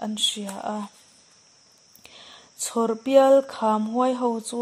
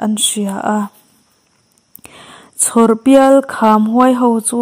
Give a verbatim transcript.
an hria a chhawr bial kham huai ho chu